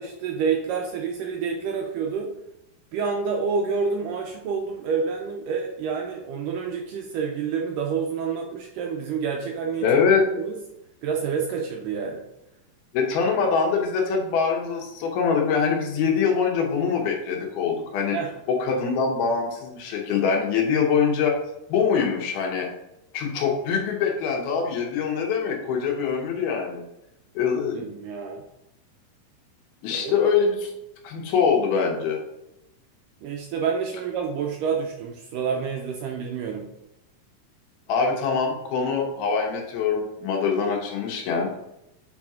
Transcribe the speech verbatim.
İşte date'ler, seri seri date'ler akıyordu. Bir anda o gördüm, aşık oldum, evlendim. E yani ondan önceki sevgililerini daha uzun anlatmışken bizim gerçek anneyi Evet. tanımadığımız biraz heves kaçırdı yani. Ve tanımadan da biz de tabii bağrımıza sokamadık ve hani biz yedi yıl boyunca bunu mu bekledik olduk? Hani Heh, o kadından bağımsız bir şekilde hani yedi yıl boyunca bu muymuş hani? Çünkü çok büyük bir beklenti abi. Yedi yıl ne demek? Koca bir ömür yani. Ee, dedim ya. İşte öyle bir sıkıntı oldu bence. E işte ben de şimdi biraz boşluğa düştüm. Şu sıralar ne izlesem bilmiyorum. Abi tamam, konu How I Met Your Mother'dan açılmışken